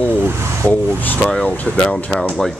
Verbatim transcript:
old, old style downtown, like